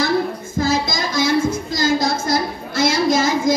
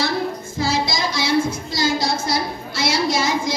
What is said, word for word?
Satar, I am sixth Plant of Sun. I am gas.